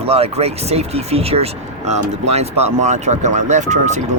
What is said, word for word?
A lot of great safety features. Um, the blind spot monitor, I've got my left turn signal